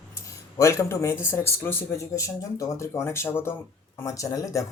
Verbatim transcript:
Welcome to Mehedi sir exclusive education zone. তোমাদেরকে অনেক স্বাগতম আমার চ্যানেলে। দেখো